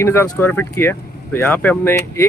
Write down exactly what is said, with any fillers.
तीन हजार square feet की है। तो यहाँ पे हमने